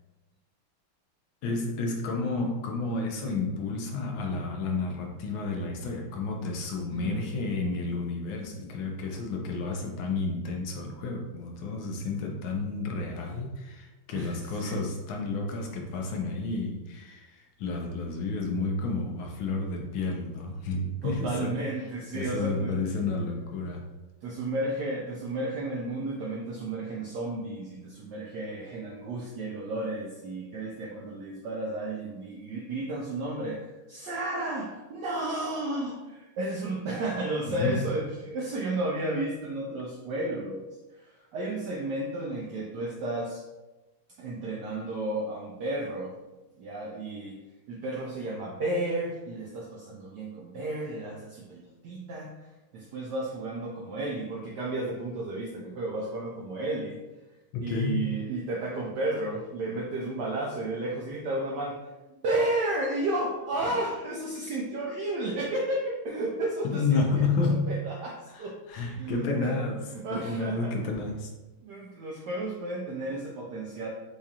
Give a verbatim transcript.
Es, es como, como eso impulsa a la, a la narrativa de la historia, cómo te sumerge en el universo. Y creo que eso es lo que lo hace tan intenso el juego, como todo se siente tan real que las cosas tan locas que pasan ahí las, las vives muy como a flor de piel, ¿no? Eso, Totalmente, sí, o eso sea, me te, parece una locura. te sumerge, te sumerge en el mundo y también te sumerge en zombies y te sumerge en angustia y dolores y Cristian cuando le disparas a alguien y, y gritan su nombre, ¡Sara! ¡No! Es un... o sea, eso, eso yo no había visto en otros juegos. Hay un segmento en el que tú estás entrenando a un perro, ¿ya? Y el perro se llama Bear y le estás pasando bien con Bear, le lanzas su pelotita, después vas jugando como Ellie, porque cambias de puntos de vista en el juego, vas jugando como Ellie Ok. y, y te ataca un perro, le metes un balazo y de lejos grita a una man, ¡Bear! Y yo, ¡ah! Eso se sintió horrible. Eso te sintió un No. pedazo. Qué tenaz, qué tenaz, qué tenaz. Los juegos pueden tener ese potencial